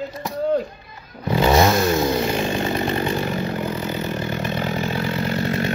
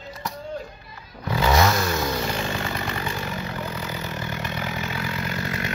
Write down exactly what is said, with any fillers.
(no speech)